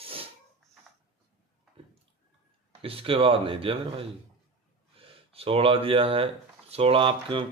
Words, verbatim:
इसके बाद नहीं दिया मेरे भाई। सोलह दिया है, सोलह आपके